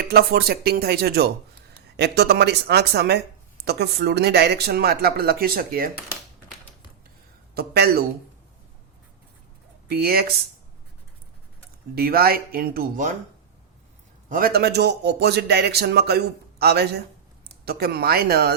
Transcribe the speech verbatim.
કેટલા force acting થાય છે જો એક તો તમારી આંખ સામે તો કે ફ્લુઇડની ડાયરેક્શનમાં એટલે આપણે લખી શકીએ તો પહેલું પીએક્સ ડીવાય ઇન્ટુ વન. હવે તમે જો ઓપોઝિટ ડાયરેક્શનમાં કયું આવે છે તો કે માઇનસ